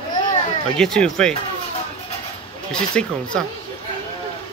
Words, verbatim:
我一去飞，有些辛苦上。